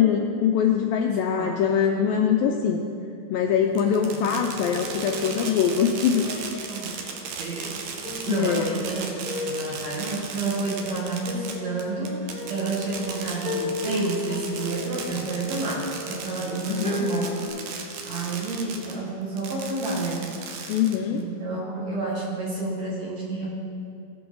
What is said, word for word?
com coisa de vaidade, ela não é muito assim. Mas aí quando eu faço, aí ela fica toda boba. Não, não, hoje ela tá precisando, ela chegou em casa de três, desse dia, eu quero tomar. Ela disse que é bom. Aí ela começou a controlar, né? Uhum. Então eu acho que vai ser um presente